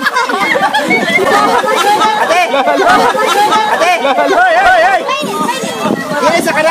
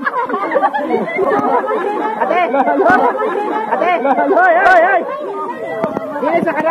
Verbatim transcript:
Ate! Ate! Hoy, hoy, hoy! Iisa ka na!